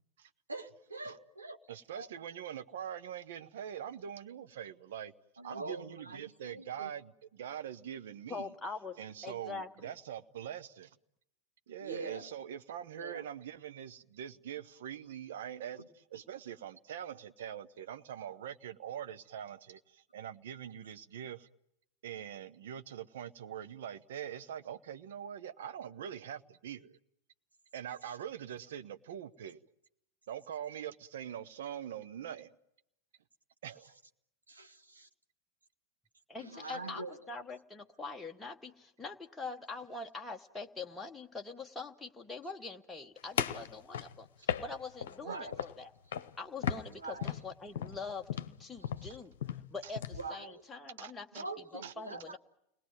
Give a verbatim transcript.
Especially when you're in the choir and you ain't getting paid. I'm doing you a favor. Like I'm giving Oh, you the I gift that see. God God has given Pope, me. I was And so exactly. that's a blessing. Yeah. And Yeah, so if I'm here yeah. and I'm giving this this gift freely, I ain't as especially if I'm talented, talented. I'm talking about record artist talented, and I'm giving you this gift and you're to the point to where you like that, it's like, okay, you know what? Yeah, I don't really have to be here. And I, I really could just sit in the pulpit. Don't call me up to sing no song, no nothing. Exactly. I I was know. directing a choir, not be not because I want I expected money, because it was some people they were getting paid. I just wasn't one of them. But I wasn't doing it Right, for that. I was doing it because right, that's what I loved to do. But at the right. same time, I'm not gonna be bo- phony with no.